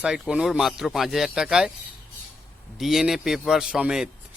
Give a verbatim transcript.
side কোনোর মাত্র পাঁচ হাজার টাকায় ডিএনএ পেপার সমেত